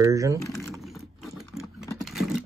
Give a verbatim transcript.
version.